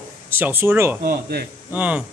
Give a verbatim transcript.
小酥肉。嗯，对。嗯。